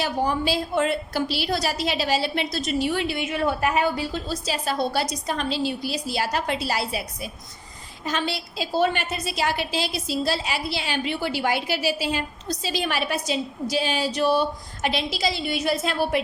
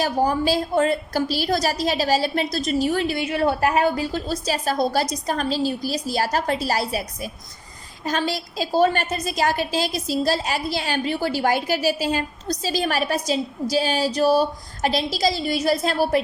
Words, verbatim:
या वॉर्म में और कंप्लीट हो जाती है डेवलपमेंट, तो जो न्यू इंडिविजुअल होता है वो बिल्कुल उस जैसा होगा जिसका हमने न्यूक्लियस लिया था फर्टिलाइज एग से। हम एक एक और मेथड से क्या करते हैं कि सिंगल एग या एम्ब्रियो को डिवाइड कर देते हैं, उससे भी हमारे पास जो आइडेंटिकल इंडिविजुअल्स हैं वो